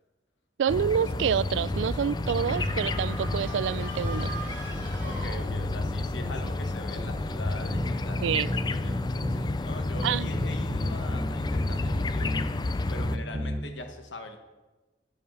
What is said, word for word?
Son unos que otros, no son todos, pero tampoco es solamente uno. Ok, ok, o sea, sí, sí es algo que se ve en la, la leyenda Sí. neerlandesa. No, yo sí Ah, he, he ido a, a intercambios, pero generalmente ya se sabe